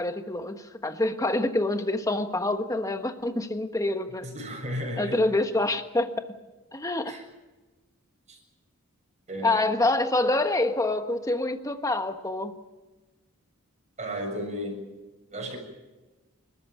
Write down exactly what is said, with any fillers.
quarenta quilômetros, quarenta quilômetros em São Paulo, você leva um dia inteiro para atravessar. É... Ah, mas olha, eu só adorei, pô, eu curti muito o papo. Ah, eu também. Acho que